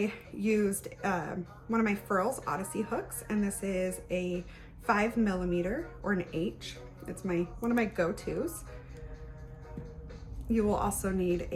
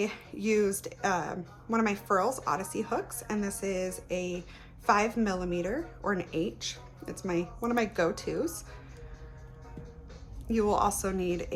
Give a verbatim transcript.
I used um, one of my Furls Odyssey hooks, and this is a five millimeter or an H. It's my one of my go-tos. You will also need